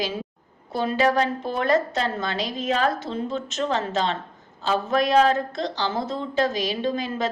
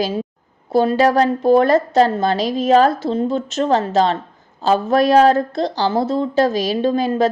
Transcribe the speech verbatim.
பெண் கொண்டவன் போலத் தன் மனைவியால் துன்புற்று வந்தான். ஔவையாருக்கு அமுதூட்ட வேண்டுமென்பது